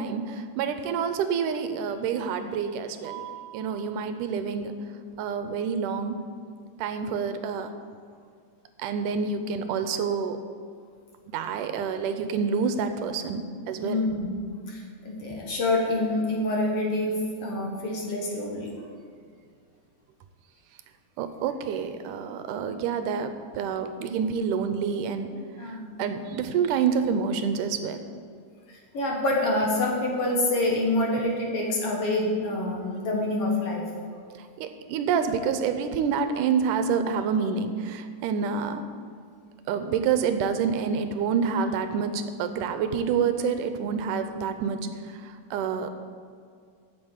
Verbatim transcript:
time, but it can also be a very uh, big heartbreak as well. You know, you might be living a very long time for uh, and then you can also die, uh, like you can lose that person as well. The shared im- immorality uh, feels less lonely. O- okay, uh, uh, yeah, that uh, we can feel lonely and uh, different kinds of emotions as well. Yeah, but uh, some people say immortality takes away um, the meaning of life. It, it does, because everything that ends has a have a meaning, and uh, uh, because it doesn't end, it won't have that much uh, gravity towards it. It won't have that much uh,